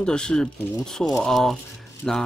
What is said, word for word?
的是不错哦。那